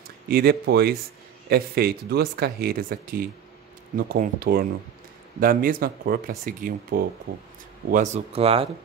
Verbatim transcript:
E depois é feito duas carreiras aqui no contorno da mesma cor para seguir um pouco o azul claro.